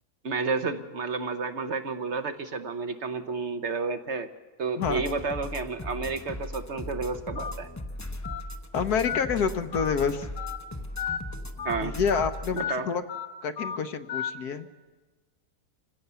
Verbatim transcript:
मैं जैसे मतलब मजाक मजाक में बोल रहा था कि शायद अमेरिका में तुम गए हुए थे, तो हाँ। यही बता दो कि अम- अमेरिका का स्वतंत्रता दिवस कब आता है। अमेरिका का स्वतंत्रता दिवस, हाँ ये आपने मुझसे बताओ। थोड़ा कठिन क्वेश्चन पूछ लिया।